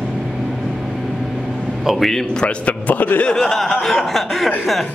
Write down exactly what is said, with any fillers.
Oh, we didn't press the button.